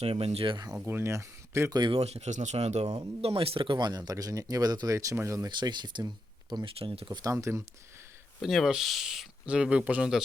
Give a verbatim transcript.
To nie będzie ogólnie tylko i wyłącznie przeznaczone do, do majsterkowania, także nie, nie będę tutaj trzymać żadnych sześci w tym pomieszczeniu, tylko w tamtym, ponieważ żeby był porządek